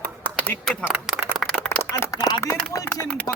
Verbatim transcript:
দেখতে থাকুন। আর কাদের বলছেন